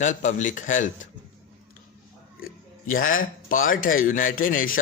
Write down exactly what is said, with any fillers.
Public health. यह part है United nation